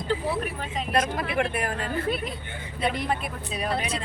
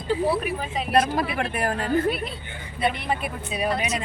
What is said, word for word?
ಧರ್ಮಕ್ಕೆ ಕೊಡ್ತೇವೆ ಅವನನ್ನು ಧರ್ಮಕ್ಕೆ ಕೊಡ್ತೇವೆ ಅವನು